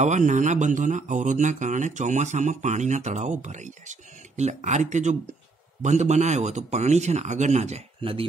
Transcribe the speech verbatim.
આવા નાના બંધોના અવરોધના કારણે ચોમાસામાં પાણીના તળાવો ભરાઈ જાય છે. એટલે આ રીતે જો બંધ બનાવ્યો હોય તો પાણી છે ને આગળ ના જાય નદી